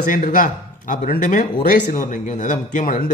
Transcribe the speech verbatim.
சேர்ந்துருக்கா. அப்ப ரெண்டுமே ஒரே சினோர்ல இங்க வந்து அதான் முக்கியமான ரெண்டு